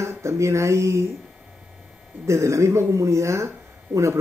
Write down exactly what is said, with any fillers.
También hay desde la misma comunidad una